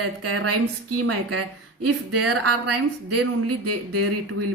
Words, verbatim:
काय rhyme scheme आहे काय. If there R rhymes then only there it will